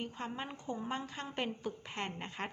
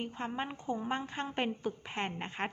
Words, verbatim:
มีความมั่นคงมั่งคั่งเป็นปึกแผ่นนะคะ